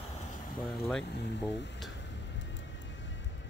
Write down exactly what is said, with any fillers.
by a lightning bolt.